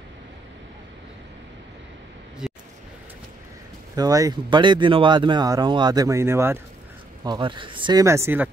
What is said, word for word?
तो भाई बड़े दिनों बाद मैं आ रहा हूँ, आधे महीने बाद, और सेम ऐसे ही लगता